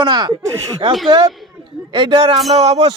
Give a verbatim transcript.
না, এটার আমরা অবশ্যই